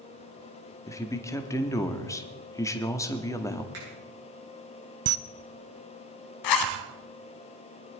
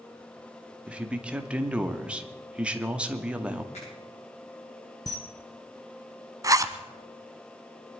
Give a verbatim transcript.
If he be kept indoors, he should also be allowed.